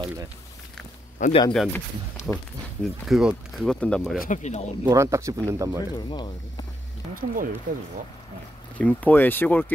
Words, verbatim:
할래. 안돼 안돼 안돼. 어, 그거 그거 뜬단 말이야. 노란 딱지 붙는단 말이야. 얼마나 그래? 삼천 원 여기까지 와? 김포의 시골길